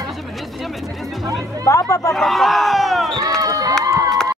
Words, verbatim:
Bésame, bésame, bésame. Va, va, va, va.